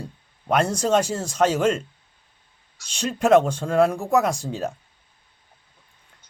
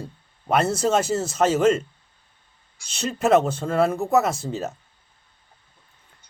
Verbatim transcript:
완성하신 사역을 실패라고 선언하는 것과 같습니다.